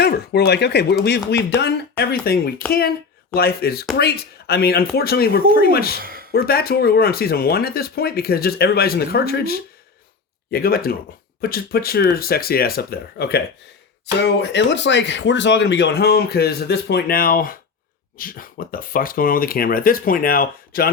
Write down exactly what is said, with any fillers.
Over. We're like, okay, we're, we've we've done everything we can. Life is great. I mean, unfortunately, we're Ooh. pretty much we're back to where we were on season one at this point because just everybody's in the cartridge. Mm-hmm. Yeah, go back to normal. Put your put your sexy ass up there. Okay, so it looks like we're just all gonna be going home because at this point now, what the fuck's going on with the camera? At this point now, John.